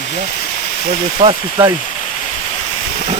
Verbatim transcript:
Возле свастки стоит.